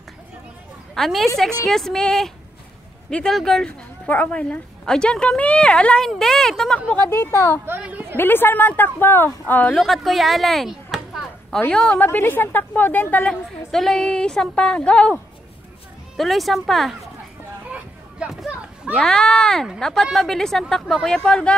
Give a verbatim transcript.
Ah, miss, excuse me. Little girl, for a while, ha? Oh, dyan, come here. Ala, hindi. Tumakbo ka dito. Bilisan mo ang takbo. Oh, look at Kuya Allen. Oh, yun. Mabilis ang takbo. Then, tuloy sampa. Go. Tuloy sampa. Yan. Dapat mabilis ang takbo. Kuya Paul, go.